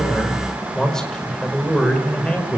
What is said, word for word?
wants to have a word and a half with